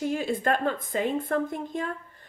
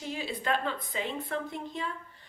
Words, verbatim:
to you? Is that not saying something here?